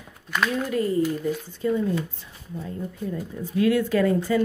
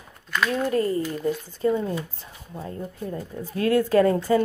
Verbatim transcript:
Beauty, this is killing me. Why are you up here like this? Beauty is getting ten